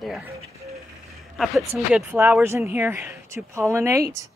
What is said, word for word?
There. I put some good flowers in here to pollinate.